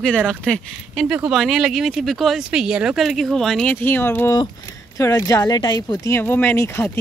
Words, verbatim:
के दरख्त थे, इन पे खुबानियाँ लगी हुई थी बिकॉज इस पे येलो कलर की खुबानियाँ थी और वो थोड़ा जाले टाइप होती हैं, वो मैं नहीं खाती।